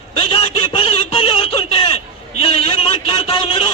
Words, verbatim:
ప్రజలకి ప్రజలు ఇబ్బంది పడుతుంటే ఏం మాట్లాడుతా ఉన్నాడు?